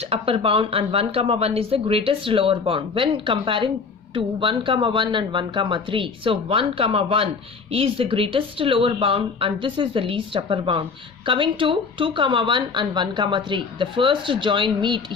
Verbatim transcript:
upper bound and one comma one is the greatest lower bound when comparing to one comma one and one comma three. So one comma one is the greatest lower bound and this is the least upper bound. Coming to two comma one and one comma three, the first join meet